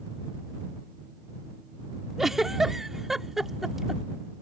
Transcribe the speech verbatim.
(no speech)